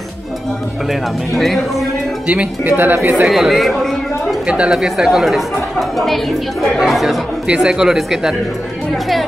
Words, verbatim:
Plenamente. ¿Sí? Jimmy, ¿qué tal la fiesta de colores? ¿Qué tal la fiesta de colores? Delicioso. Delicioso. ¿Fiesta de colores qué tal? Chévere.